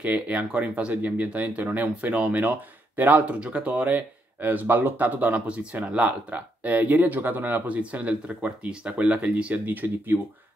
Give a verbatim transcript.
che è ancora in fase di ambientamento e non è un fenomeno, peraltro giocatore eh, sballottato da una posizione all'altra. Eh, ieri ha giocato nella posizione del trequartista, quella che gli si addice di più,